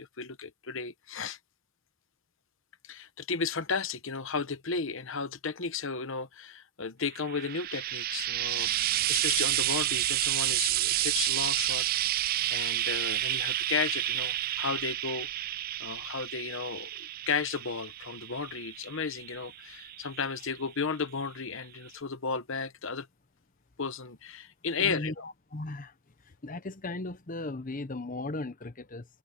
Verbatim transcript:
If we look at today, the team is fantastic. You know how they play and how the techniques have, you know uh, they come with the new techniques. You know, especially on the boundaries when someone is hits a long shot, and uh, then you have to catch it. You know how they go, uh, how they you know catch the ball from the boundary. It's amazing. You know, sometimes they go beyond the boundary and you know throw the ball back the other person in air. You know, Yeah, that is kind of the way the modern cricket is